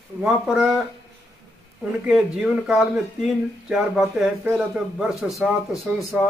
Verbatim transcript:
वहाँ पर उनके जीवन काल में तीन चार बातें हैं। पहला तो वर्ष सात संसार